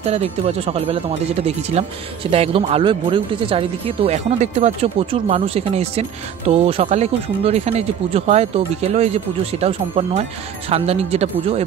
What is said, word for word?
তারা দেখতে পাচ্ছ সকালবেলা তোমাদের যেটা দেখিয়েছিলাম সেটা একদম আলোয় ভরে উঠেছে চারিদিকে। তো এখনও দেখতে পাচ্ছ প্রচুর মানুষ এখানে এসছেন। তো সকালে খুব সুন্দর এখানে যে পুজো হয়, তো বিকেলেও এই যে পুজো সেটাও সম্পন্ন হয়, সান্দানিক যেটা পুজো।